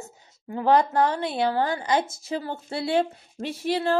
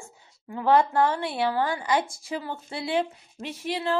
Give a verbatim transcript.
वतनावन यवान। अत मुख्तलिफ मशीनों